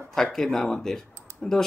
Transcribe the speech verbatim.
থাকে না আমাদের।